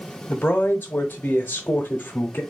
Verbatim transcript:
The brides were to be escorted from